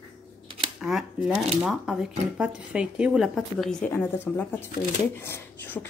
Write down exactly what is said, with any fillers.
على الماء avec une pâte feuilletée ou la pâte brisée. انا درت بلا pâte feuilletée. شوفوا